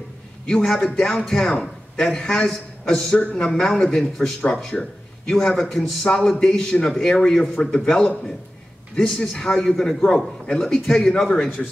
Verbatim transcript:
You have a downtown that has a certain amount of infrastructure. You have a consolidation of area for development. This is how you're going to grow. And let me tell you another interesting